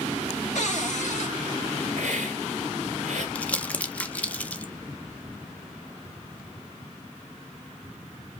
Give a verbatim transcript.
(no speech)